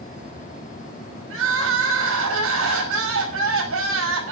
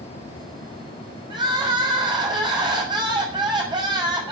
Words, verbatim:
(no speech)